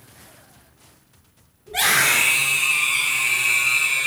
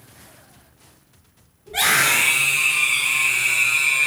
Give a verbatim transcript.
(no speech)